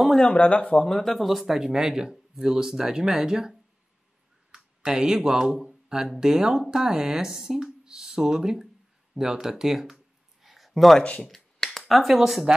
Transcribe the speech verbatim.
Vamos lembrar da fórmula da velocidade média? Velocidade média é igual a ΔS sobre ΔT. Note, a velocidade